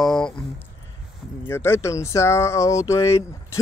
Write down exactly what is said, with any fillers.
nhớ tới tuần sau tôi